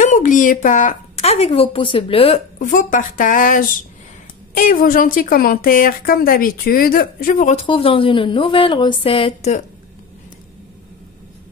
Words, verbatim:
N'oubliez pas, avec vos pouces bleus, vos partages et vos gentils commentaires comme d'habitude. Je vous retrouve dans une nouvelle recette.